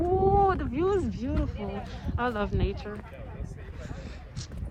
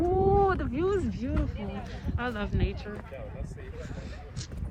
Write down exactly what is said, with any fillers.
Oh, the view is beautiful. I love nature.